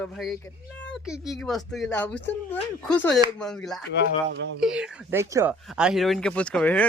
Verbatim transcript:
ভাগে কি কি বস্তু গিলা বুঝছেন খুশ হয়ে যাবে মানুষগুলা দেখছো আর হিরোইনকে পোজ করবে